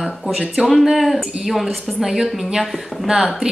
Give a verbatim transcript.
Кожа темная, и он распознает меня на три